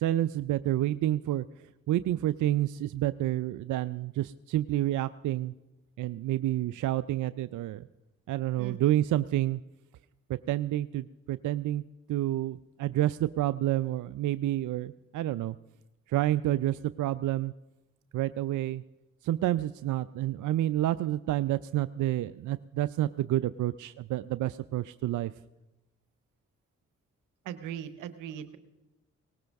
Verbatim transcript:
Silence is better. Waiting for waiting for things is better than just simply reacting and maybe shouting at it, or I don't know, Mm-hmm. doing something, pretending to pretending to address the problem, or maybe, or I don't know, trying to address the problem right away. Sometimes it's not, and I mean, a lot of the time that's not the that, that's not the good approach, uh, the the best approach to life. Agreed, agreed.